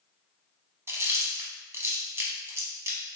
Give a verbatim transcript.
(no speech)